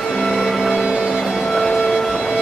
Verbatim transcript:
(no speech)